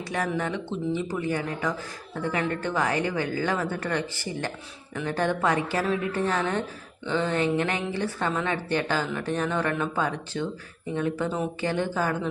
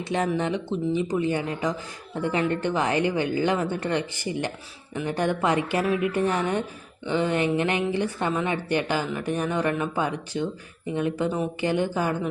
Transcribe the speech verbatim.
എന്നാലും കുഞ്ഞു പുളിയാണ് കേട്ടോ. അത് കണ്ടിട്ട് വായിൽ വെള്ളം വന്നിട്ട് രക്ഷയില്ല. എന്നിട്ട് അത് പറിക്കാൻ വേണ്ടിയിട്ട് ഞാൻ എങ്ങനെയെങ്കിലും ശ്രമം നടത്തി കേട്ടോ. എന്നിട്ട് ഞാൻ ഒരെണ്ണം പറിച്ചു. നിങ്ങളിപ്പോൾ നോക്കിയാൽ കാണുന്നുണ്ട്.